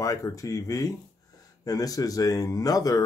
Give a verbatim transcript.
Biker T V, and this is another